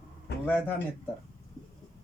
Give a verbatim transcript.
वैधा नेत्र।